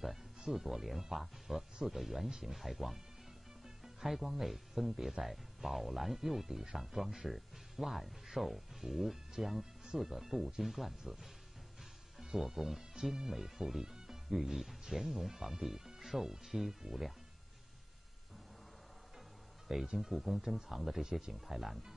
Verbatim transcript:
的四朵莲花和四个圆形开光。开光内分别在宝蓝釉底上装饰万寿无疆四个镀金篆字，做工精美富丽，寓意乾隆皇帝寿期无量。北京故宫珍藏的这些景泰蓝